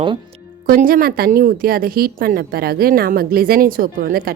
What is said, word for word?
கொஞ்சமாக தண்ணி ஊற்றி அதை ஹீட் பண்ண பிறகு நாம் கிளிசரின் சோப்பு வந்து கட்